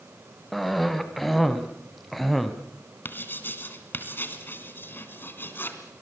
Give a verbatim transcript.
(no speech)